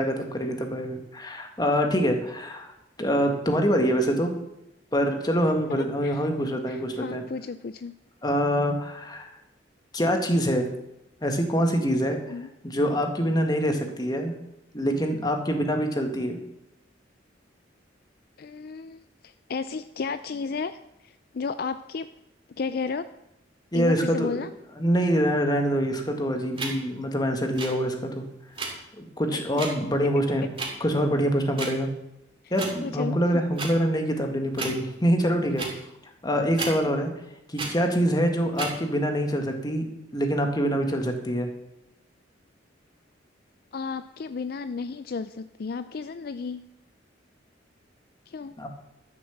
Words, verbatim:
तब करेंगे तब आएगा। अ, ठीक है। अ, तुम्हारी बारी है वैसे तो, पर चलो हम हम हम ही पूछ लेते हैं पूछ लेते हाँ, हैं। पूछो पूछो। अ, क्या चीज़ है, ऐसी कौन सी चीज़ है हम्म, जो आपके बिना नहीं रह सकती है लेकिन आपके बिना भी चलती है? हम्म, ऐसी क्या चीज़ है जो आपकी, क्या कह रहे हो? एक यार बार फिर इसका से तो बोलना। नहीं, रहने रहने दो, इसका तो अजीब ही मतलब आंसर दिया हुआ है इसका तो। कुछ और बढ़िया पूछना है, कुछ और बढ़िया पूछना पड़ेगा यार। चलो। हमको लग रहा है हमको लग रहा है नई किताब लेनी पड़ेगी। नहीं चलो ठीक है। अ, एक सवाल और है कि क्या चीज़ है जो आपके बिना नहीं चल सकती लेकिन आपके बिना भी चल सकती है? आपके बिना नहीं चल सकती आपकी जिंदगी? क्यों?